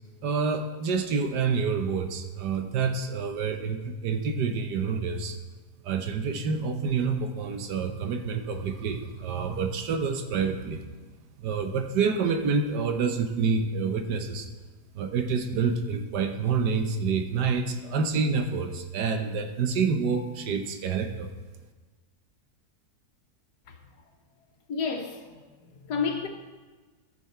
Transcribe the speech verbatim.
Uh, just you and your words. Uh, that's uh, where in- integrity, you know, lives. Our generation often, you know, performs uh, commitment publicly, uh, but struggles privately. Uh, but real commitment uh, doesn't need uh, witnesses. Uh, it is built in quiet mornings, late nights, unseen efforts, and that unseen work shapes character. Yes, commitment